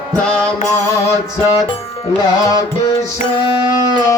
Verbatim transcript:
Tamachat Lagisha